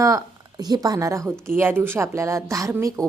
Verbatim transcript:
हे पाहणार आहोत की या दिवशी आपल्याला धार्मिक